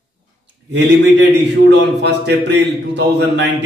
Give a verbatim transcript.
He limited issued on first April two thousand nineteen.